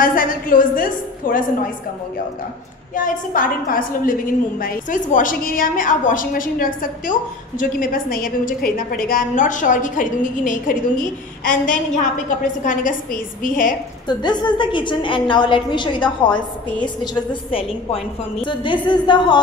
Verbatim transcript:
Once I will close this, थोड़ा सा noise कम हो गया होगा. Yeah, it's a part and parcel of living in Mumbai. So इस washing area में आप washing machine रख सकते हो, जो कि मेरे पास नहीं है, अभी मुझे खरीदना पड़ेगा. I'm not sure कि खरीदूंगी कि नहीं खरीदूंगी. And then यहाँ पे कपड़े सुखाने का space भी है. So this was the kitchen and now let me show you the hall space, which was the selling point for me. So this is the hall.